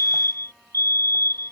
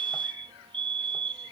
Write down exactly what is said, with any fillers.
(no speech)